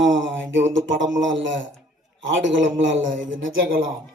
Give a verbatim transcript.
இங்கே வந்து படம்லாம் இல்லை, ஆடுகளம்லாம் இல்லை, இது நிஜ களம்.